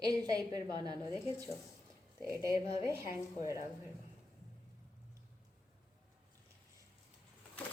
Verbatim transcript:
এল টাইপের বানানো, দেখেছো? তো এটা এভাবে হ্যাং করে রাখবে।